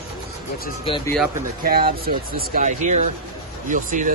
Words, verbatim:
which is going to be up in the cab. So it's this guy here. You'll see this.